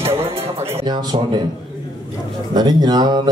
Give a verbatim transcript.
Nyansone. Nari nyina